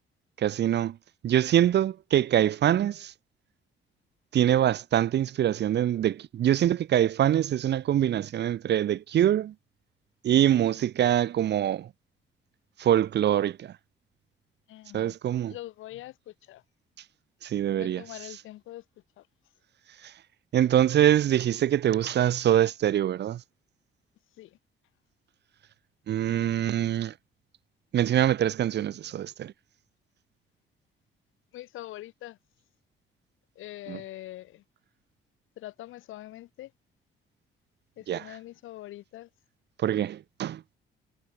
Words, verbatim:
Casi no. Yo siento que Caifanes tiene bastante inspiración de, de- Yo siento que Caifanes es una combinación entre The Cure y música como folclórica. Mm, ¿Sabes cómo? los voy a escuchar. Sí, Voy a tomar el deberías. tiempo de escucharlos. Entonces dijiste que te gusta Soda Stereo, ¿verdad? Sí. Mm, mencióname tres canciones de Soda Stereo. Mis favoritas. ¿No? Eh, Trátame suavemente. Es Ya. una de mis favoritas. ¿Por qué?